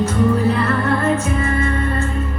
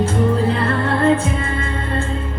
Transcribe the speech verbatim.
ভোলা যায়।